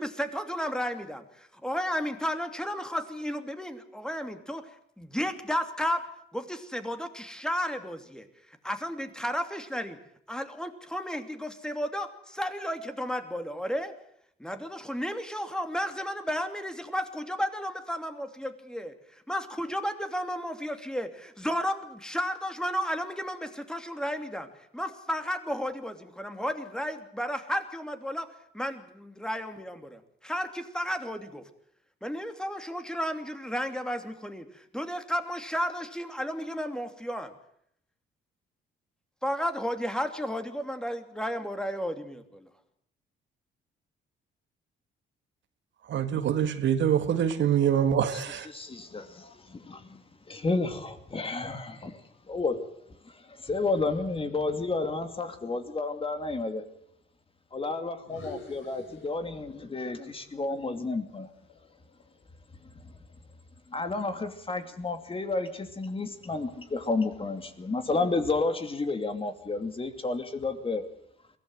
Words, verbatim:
به ستاتونم رأی میدم. آقای امین تا الان چرا میخواستی اینو ببین؟ آقای امین تو یک دست قبل گفتی سوادا که شهر بازیه، اصلا به طرفش نریم. الان تا مهدی گفت سوادا سری لایکت اومد بالا. آره نه داداش خب نمیشه آخه، مغز منو به هم میریزی. خب من از کجا باید الان بفهمم مافیا کیه؟ من از کجا باید بفهمم مافیا کیه؟ زارا شهر داشت منو، الان میگه من به ستاشون رأی میدم. من فقط با هادی بازی میکنم. هادی رأی برای هر کی اومد بالا من رأیمو میرم برام، هر کی فقط هادی گفت. من نمیفهمم شما چرا همینجوری رنگ عوض میکنین. دو دقیقه قبل ما شهر داشتیم، الان میگه من مافیام. فقط هادی، هر چی هادی گفت من رأیم با رأی هادی میاد بالا. هادی خودش ریده به خودش میگه من ما خیلی خوب. سه بالا میبینی بازی برای من سخته، بازی برام در نیومده. حالا هر وقت ما مافیا قطعی داریم تو هیچکی با اون بازی نمیکنه. الان آخر فکت مافیایی برای کسی نیست من بخوام بکنمش. مثلا به زارا چجوری بگم مافیا؟ روز یک چالش داد به